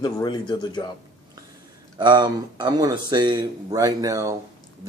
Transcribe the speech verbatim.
that really did the job? Um, I'm going to say right now